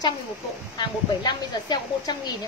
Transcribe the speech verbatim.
trăm một bộ, hàng một bảy lăm bây giờ sale có một trăm nghìn nhé.